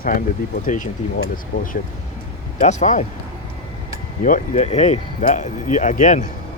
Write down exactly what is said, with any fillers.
time the deportation team, all this bullshit. That's fine. You know, hey, that again,